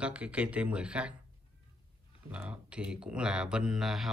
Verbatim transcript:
các cái cây T mười khác. Đó, thì cũng là Vân House